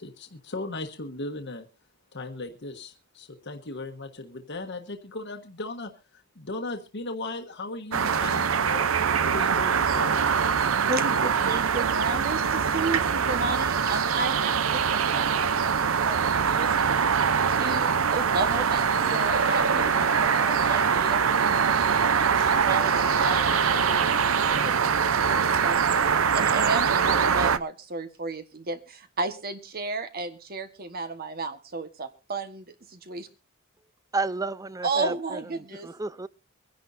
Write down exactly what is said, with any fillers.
it's it's so nice to live in a time like this. So thank you very much. And with that, I'd like to go down to Donna. Donna, it's been a while. How are you? Very good, very good. Now, nice to see you, Superman. Um, I have a to Oklahoma. Story for you if you get. I said chair and chair came out of my mouth, so it's a fun situation. I love when that Oh my happens. goodness.